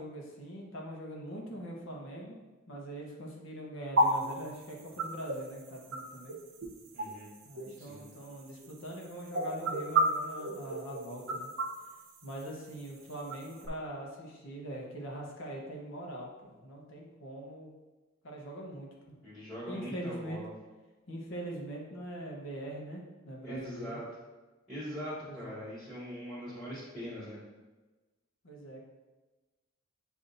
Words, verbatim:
Assim, estavam jogando muito bem o Flamengo, mas aí eles conseguiram ganhar de um a zero, acho que é a Copa do Brasil, né, que tá tendo também. Uhum. Eles estão disputando e vão jogar no Rio agora a, a volta, né? Mas assim, o Flamengo pra assistir, é aquele Arrascaeta é imoral, pô. Não tem como, o cara joga muito, pô. Ele joga muita bola. Infelizmente não é B R, né? Não é brasileiro. Exato, exato, Pois é. cara, isso é um- uma das maiores penas, né? Pois é.